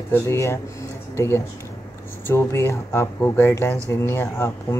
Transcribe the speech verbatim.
कर रही है। ठीक है, जो भी आपको गाइडलाइंस लेनी है आपको